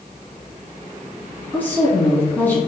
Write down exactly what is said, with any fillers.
Also, really a pleasure.